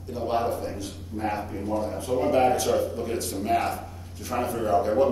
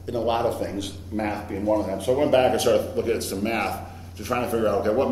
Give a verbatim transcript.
in a lot of things, math being one of them. So I went back and started looking at some math to try to figure out, okay, what